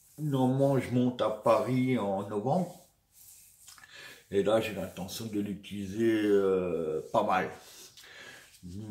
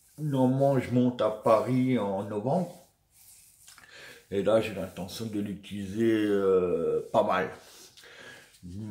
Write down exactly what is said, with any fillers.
Normalement, je monte à Paris en novembre. Et là, j'ai l'intention de l'utiliser euh, pas mal.